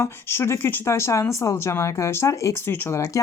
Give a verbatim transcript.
Şuradaki üçü de aşağı nasıl alacağım arkadaşlar? Eksi üç olarak.